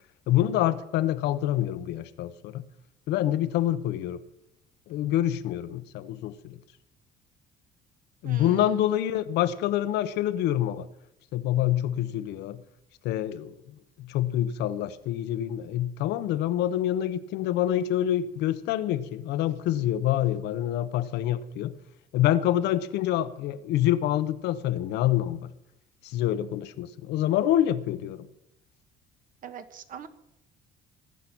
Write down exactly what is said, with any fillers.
E, bunu da artık ben de kaldıramıyorum bu yaştan sonra. Ben de bir tavır koyuyorum. E, görüşmüyorum mesela uzun süredir. Bundan Hımm. dolayı başkalarından şöyle duyuyorum ama. İşte baban çok üzülüyor. İşte çok duygusallaştı iyice bilmem. E, tamam da ben bu adamın yanına gittiğimde bana hiç öyle göstermiyor ki. Adam kızıyor, bağırıyor. Bana ne yaparsan yap diyor. E, ben kapıdan çıkınca e, üzülüp ağladıktan sonra ne anlamı var? Size öyle konuşmasın. O zaman rol yapıyor diyorum. Evet ama